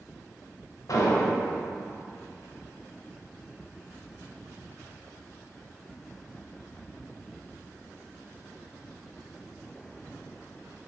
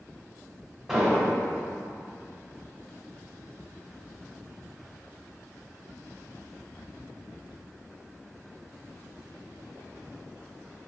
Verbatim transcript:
(no speech)